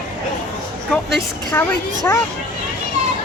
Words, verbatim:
Got this character.